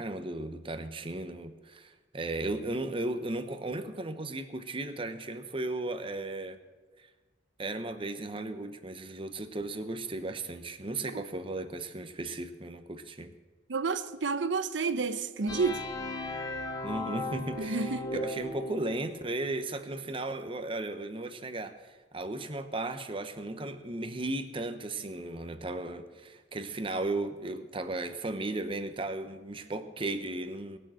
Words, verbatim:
Caramba, do, do Tarantino. É, eu, eu, não- eu, eu não, co- a única que eu não consegui curtir do Tarantino foi o é, Era uma vez em Hollywood, mas os outros todos eu gostei bastante. Não sei qual foi o rolê com esse filme específico, eu não curti. Eu gosto, pior que eu gostei desse, acredita? Uhum. Eu achei um pouco lento ele, só que no final, eu- olha, eu não vou te negar. A última parte, eu acho que eu nunca me ri tanto assim, mano. Eu tava. Aquele final, eu, eu tava em família vendo e tal, eu me espoquei de.